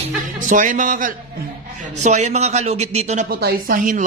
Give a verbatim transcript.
So ayan mga kal so ayan mga kalugit, dito na po tayo sa Hinlock.